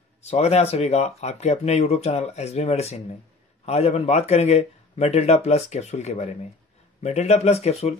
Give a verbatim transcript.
स्वागत है आप सभी का आपके अपने YouTube channel S B medicine में। आज अपन बात करेंगे मेटिल्डा प्लस कैप्सूल के बारे में। Matilda plus capsule